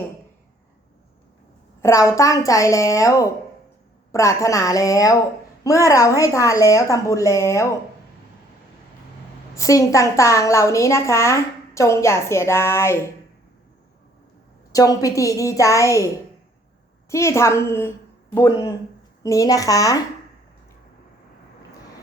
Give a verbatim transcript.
เราตั้งใจแล้วปรารถนาแล้วเมื่อเราให้ทานแล้วทำบุญแล้วสิ่งต่างๆเหล่านี้นะคะจงอย่าเสียดายจงปิติดีใจที่ทำบุญนี้นะคะ